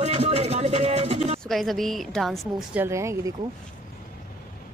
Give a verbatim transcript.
So guys अभी dance moves चल रहे हैं, ये देखो।